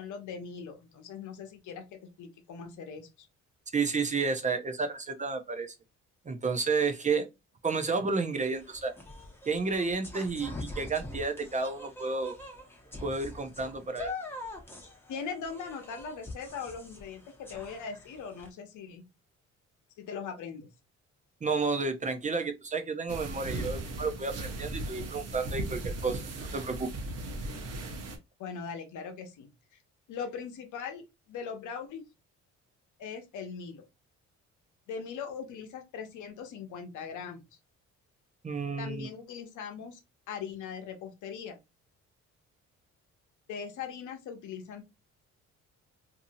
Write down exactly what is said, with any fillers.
los de Milo. Entonces no sé si quieras que te explique cómo hacer esos. Sí, sí, sí, esa, esa receta me parece. Entonces, ¿qué? Comencemos por los ingredientes, o sea, ¿qué ingredientes y, y qué cantidades de cada uno puedo, puedo ir comprando para eso? ¿Tienes dónde anotar la receta o los ingredientes que te voy a decir? O no sé si, si te los aprendes. No, no, de, tranquila, que tú sabes que yo tengo memoria, yo me lo voy aprendiendo y te voy preguntando ahí cualquier cosa, no te preocupes. Bueno, dale, claro que sí. Lo principal de los brownies es el Milo. De Milo utilizas trescientos cincuenta gramos. Mm. También utilizamos harina de repostería. De esa harina se utilizan